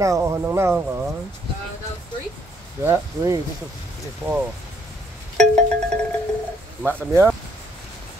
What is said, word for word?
Nào hôm nào không có? Uh, that was three. Yeah, three. This is four. Mát tầm nhớ.